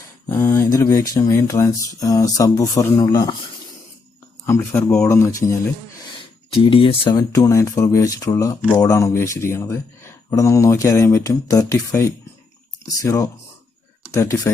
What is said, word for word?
ഇതിൽ ഉപയോഗിക്കുന്ന main trans sub ബൂഫറിനുള്ള amplifier ബോർഡെന്ന് വെച്ച് കഴിഞ്ഞാൽ T D A seven to nine four ഉപയോഗിച്ചിട്ടുള്ള ബോർഡാണ് ഉപയോഗിച്ചിരിക്കുന്നത്. ഇവിടെ നമ്മൾ നോക്കി അറിയാൻ പറ്റും thirty five zero thirty five